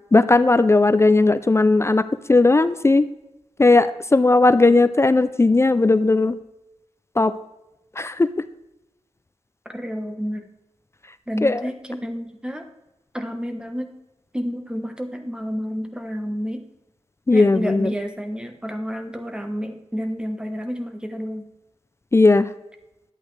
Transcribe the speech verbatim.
Bahkan warga-warganya nggak cuman anak kecil doang sih. Kayak semua warganya tuh energinya bener-bener top. Real bener. Dan kayak camp kita rame banget di rumah tuh, kayak malam-malam tuh rame. Iya, nggak biasanya orang-orang tuh rame, dan yang paling rame cuma kita doang. Iya.